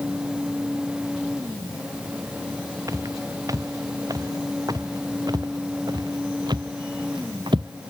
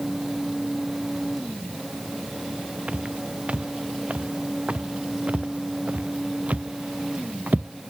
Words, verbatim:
(no speech)